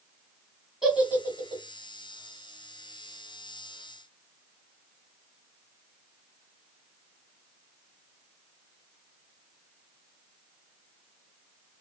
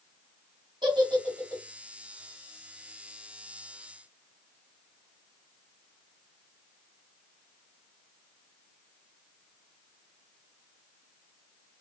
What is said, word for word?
(no speech)